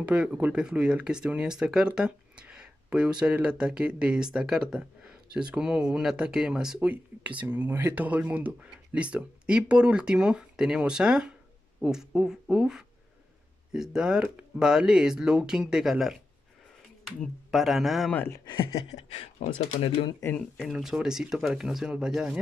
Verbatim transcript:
golpe, golpe fluidal que esté unida a esta carta, puede usar el ataque de esta carta. O sea, es como un ataque de más. Uy, que se me mueve todo el mundo. Listo. Y por último tenemos a... Uf, uf, uf. Es Dark. Vale, es Slowking de Galar. Para nada mal. Vamos a ponerle un, en, en un sobrecito para que no se nos vaya a dañar.